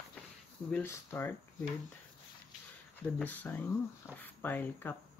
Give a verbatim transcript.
we'll start with the design of pile cap.